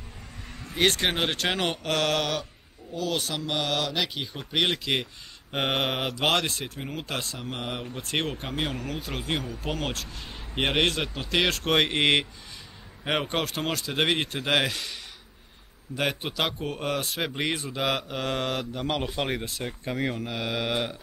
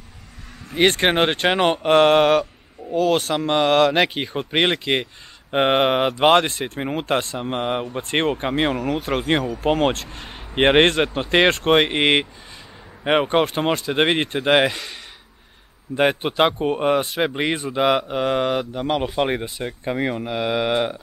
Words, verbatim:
Iskreno rečeno, ovo sam nekih otprilike dvadeset minuta sam ubacivao kamion unutra uz njihovu pomoć, jer je izuzetno teško i evo, kao što možete da vidite da je da je to tako sve blizu da, da malo fali da se kamion